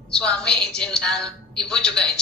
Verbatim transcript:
suami izinkan, ibu juga izinkan.